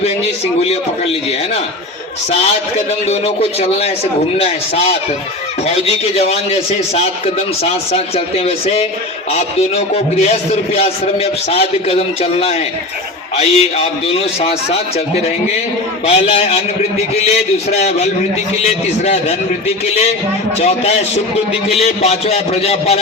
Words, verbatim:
जी सिंगुलिया पकड़ लीजिए, है ना। सात कदम दोनों को चलना है, ऐसे घूमना है। सात फौजी के जवान जैसे सात कदम साथ साथ चलते हैं, वैसे आप दोनों को गृहस्थ रूपी आश्रम में अब सात कदम चलना है। आइए आप दोनों साथ साथ चलते रहेंगे। पहला है अन्न वृद्धि के लिए, दूसरा है बल वृद्धि के लिए, तीसरा है धन वृद्धि के लिए, चौथा है सुख वृद्धि के लिए, पांचवा है प्रजा